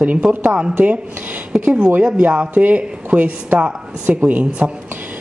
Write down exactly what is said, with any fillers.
L'importante è che voi abbiate questa sequenza.